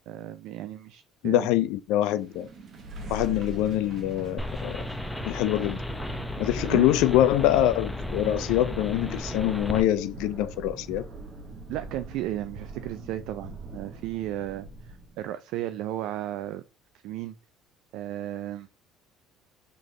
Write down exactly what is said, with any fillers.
آه، يعني مش ده حقيقي، ده واحد واحد من الاجوان ال- الحلوه جدا. ما تفتكرلوش اجوان بقى في رأسيات، بما ان كريستيانو مميز جدا في الرأسيات. لا كان في، يعني مش هفتكر ازاي طبعا. آه، في آه، الرأسية اللي هو في مين، آه،